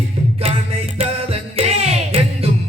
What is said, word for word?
கனைத்ததங்கே எங்கும்